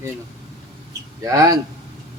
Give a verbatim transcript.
Yan. Yan.